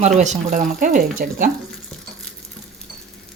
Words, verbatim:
മറുവശം കൂടെ നമുക്ക് വേവിച്ചെടുക്കാം.